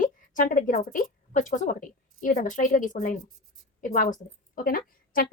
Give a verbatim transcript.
చంక దగ్గర ఒకటి, ఖర్చు కోసం ఒకటి, ఈ విధంగా స్ట్రైట్గా గీసుకుని లైన్ మీకు బాగా వస్తుంది. ఓకేనా?